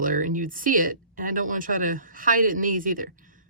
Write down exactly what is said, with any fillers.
and you'd see it, and I don't want to try to hide it in these either.